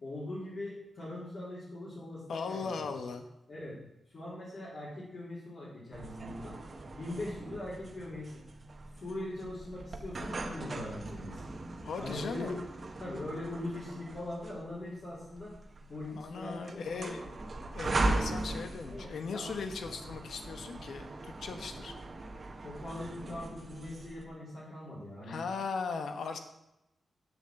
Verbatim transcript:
Olduğu gibi taraftarla hiç konuşulması. Allah yani. Allah. Evet. Şu an mesela erkek gömleği olarak geçer. bin beş yüz lira erkek gömleği. Suriye'de çalışmak istiyorsanız hadi canım. Tabii öyle ucuz işçilik falan da onların hepsi aslında ana eee e, sen şey demiş. E niye Suriyeli çalıştırmak istiyorsun ki? Türk çalıştır. Çok fazla Türk mesleği yapan insan kalmadı yani. Ha, art